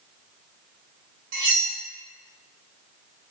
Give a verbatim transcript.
(no speech)